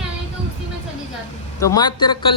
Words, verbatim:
तो उसी में चली जाती। तो मैं तेरे कल